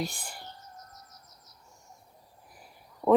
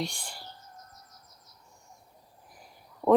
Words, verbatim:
Ось